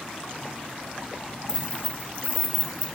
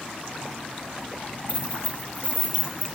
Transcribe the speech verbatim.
(no speech)